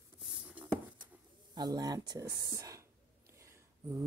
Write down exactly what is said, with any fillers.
Atlantis.